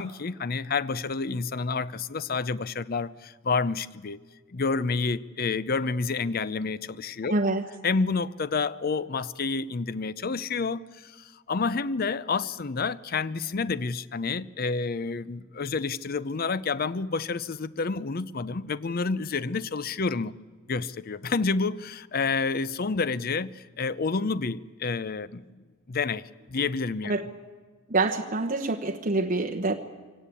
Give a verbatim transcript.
ki, hani, her başarılı insanın arkasında sadece başarılar varmış gibi görmeyi, eee, görmemizi engellemeye çalışıyor. Evet. Hem bu noktada o maskeyi indirmeye çalışıyor ama hem de aslında kendisine de bir, hani, eee, öz eleştiride bulunarak, "Ya, ben bu başarısızlıklarımı unutmadım ve bunların üzerinde çalışıyorum"u gösteriyor. Bence bu, eee, son derece, eee, olumlu bir, emm, deney diyebilirim yani. Evet, gerçekten de çok etkili bir de